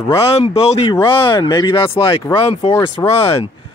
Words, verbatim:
Run, Bodhi, run. Maybe that's like run, Forrest, run.